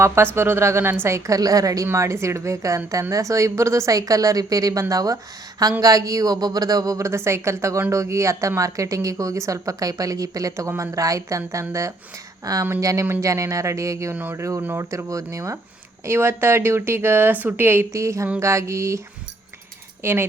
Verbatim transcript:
ವಾಪಸ್ ಬರೋದ್ರಾಗ ನನ್ನ cycle ready ಮಾಡಿಸಿಡ್ಬೇಕಂತಂದು. So ಇಬ್ಬರದು ಸೈಕಲ್ ರಿಪೇರಿ ಬಂದಾವ. ಹಾಗಾಗಿ ಒಬ್ಬೊಬ್ರದ್ದು ಒಬ್ಬೊಬ್ರದ್ದು ಸೈಕಲ್ ತೊಗೊಂಡೋಗಿ ಅತ್ತ ಮಾರ್ಕೆಟಿಂಗಿಗೆ ಹೋಗಿ ಸ್ವಲ್ಪ ಕೈಪಲ್ಲೆ ಗೀಪಲ್ಲೆ ತೊಗೊಂಬಂದ್ರೆ ಆಯ್ತು ಅಂತಂದು ಮುಂಜಾನೆ ಮುಂಜಾನೆನ ರೆಡಿಯಾಗಿವು ನೋಡ್ರಿ. ಇವು ನೋಡ್ತಿರ್ಬೋದು ನೀವು. ಇವತ್ತು ಡ್ಯೂಟಿಗೆ ಸುಟಿ ಐತಿ, ಹಾಗಾಗಿ ಏನೈತಿ